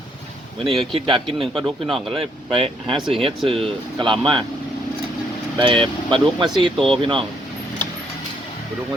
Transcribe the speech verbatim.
วันนี้ก็คิดอยากกินหนึ่งปลาดุกพี่น้องก็เลยไปหาสื่อเฮ็ดสื่อกระหล่ำมาแต่ปลาดุกมาสี่ตัวพี่น้องปลาดุกมา